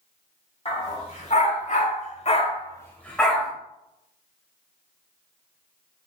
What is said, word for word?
(no speech)